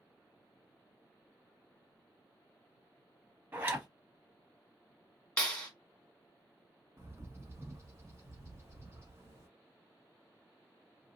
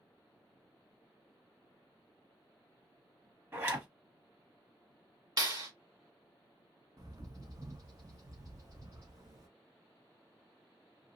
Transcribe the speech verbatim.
(no speech)